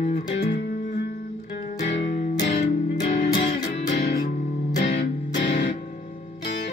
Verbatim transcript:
(no speech)